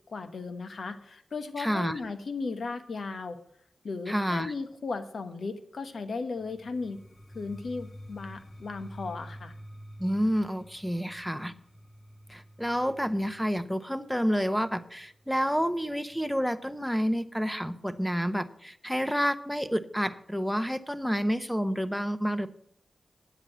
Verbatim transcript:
กว่าเดิมนะคะ โดยเฉพาะค่ต้นไม้ะ ที่มีรากยาว หรือค่ถ้ามีะ ขวด สอง ลิตร ก็ใช้ได้เลย ถ้ามีพื้นที่วา วางพออะค่ะ อืม โอเคค่ะ แล้วแบบเนี้ยค่ะ อยากรู้เพิ่มเติมเลยว่าแบบ แล้วมีวิธีดูแลต้นไม้ในกระถางขวดน้ำแบบให้รากไม่อึดอัด หรือว่าให้ต้นไม้ไม่โทรมหรือบาง บาง หรือ